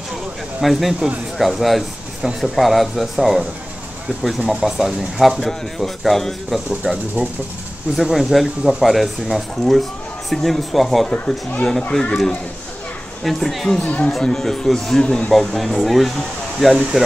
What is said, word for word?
Mas nem todos os casais estão separados a essa hora. Depois de uma passagem rápida por suas casas para trocar de roupa, os evangélicos aparecem nas ruas, seguindo sua rota cotidiana para a igreja. Entre quinze e vinte mil pessoas vivem em Balduino hoje e há literalmente